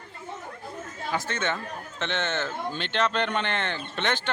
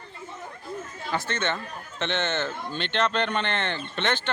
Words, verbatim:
আসতে দেন তাহলে মিট আপের মানে প্লেসটা